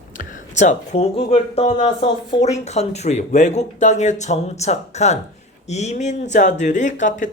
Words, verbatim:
자, 고국을 떠나서 foreign country, 외국 땅에 정착한 이민자들이 카피탈